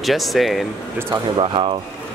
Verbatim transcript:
Just saying, just talking about how